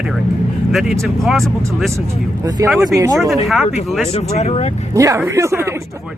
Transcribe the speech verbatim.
Rhetoric, that it's impossible to listen to you. I would be more than happy to listen to you. Yeah, really.